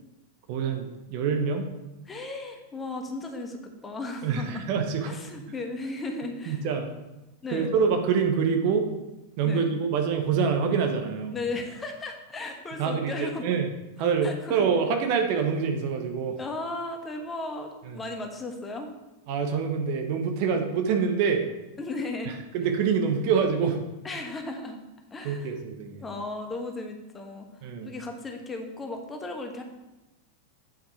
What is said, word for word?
거의 한 열 명? 와, 진짜 재밌었겠다. 해가지고 그 진짜 그 네. 서로 막 그림 그리고 네. 넘겨주고 마지막에 고생하는 거 확인하잖아요. 네. 벌써 다들 이제 웃겨요. 예. 다들 서로 확인할 때가 너무 재밌어가지고. 아, 대박. 네. 많이 맞추셨어요? 아, 저는 근데 너무 못해가 못했는데 네. 근데 그림이 너무 웃겨가지고 재밌게 했어요, 되게. 아, 너무 재밌죠. 그렇게 예. 같이 이렇게 웃고 막 떠들고 이렇게